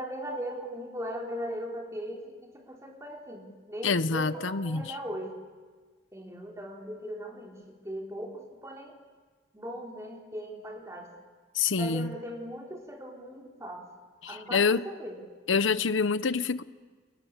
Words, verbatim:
verdadeiro comigo, era verdadeiro pra peixe, e tipo, sempre foi assim, desde que eu comecei Exatamente. até hoje, entendeu? Então eu prefiro realmente ter poucos, porém bons, né? Que tem qualidade. Porque adianta Sim. ter muito cedo ou muito fácil. Ah, pode ter Eu, certeza. eu já tive muita dificuldade.